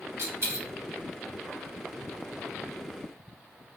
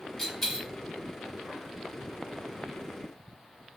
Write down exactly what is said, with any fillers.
(no speech)